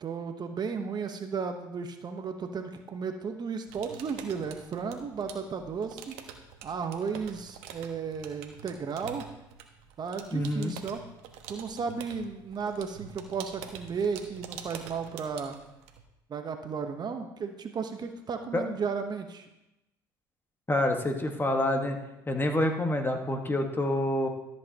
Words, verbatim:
Tô, tô bem ruim assim da, do estômago, eu tô tendo que comer tudo isso todos os dias, velho. Frango, batata doce, arroz é, integral, tá difícil, uhum. ó. Tu não sabe nada assim que eu possa comer que não faz mal pra, pra H. pylori, não? Que, tipo assim, o que, que tu tá comendo diariamente? Cara, se eu te falar, né, eu nem vou recomendar, porque eu tô